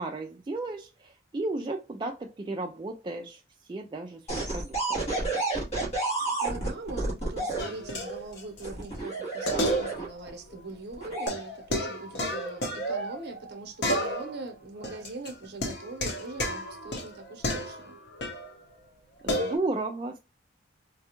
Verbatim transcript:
разделаешь и уже куда-то переработаешь все даже субпродукты. Да, можно потом сварить из головы крупненьких и поставить просто наваристый бульон, и это тоже будет э, экономия, потому что бульоны в магазинах уже готовые тоже стоят не так уж и дешево. Здорово!